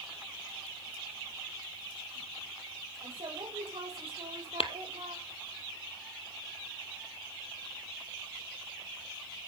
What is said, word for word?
And so let me tell some stories about it now.